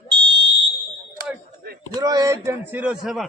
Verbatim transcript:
zero eight and zero seven.